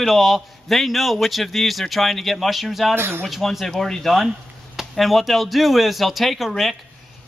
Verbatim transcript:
it all, they know which of these they're trying to get mushrooms out of and which ones they've already done. And what they'll do is they'll take a rick